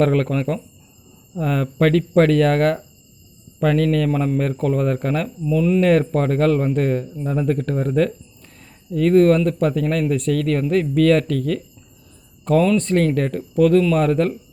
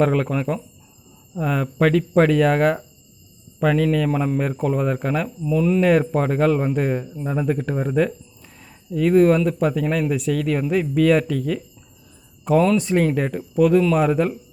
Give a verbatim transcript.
நண்பர்களுக்கு வணக்கம். படிப்படியாக பணி நியமனம் மேற்கொள்வதற்கான முன்னேற்பாடுகள் வந்து நடந்துக்கிட்டு வருது. இது வந்து பார்த்திங்கன்னா இந்த செய்தி வந்து பிஆர்டிக்கு கவுன்சிலிங் டேட்டு பொது மாறுதல்